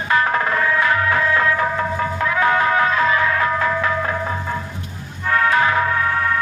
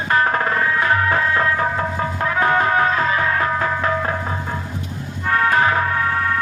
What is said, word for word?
(no speech)